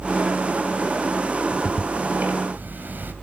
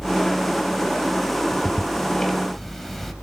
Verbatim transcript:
(no speech)